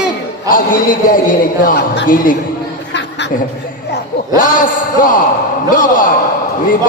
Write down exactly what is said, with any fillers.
Ang hilig ay hilig na. Hilig. Last call. Number.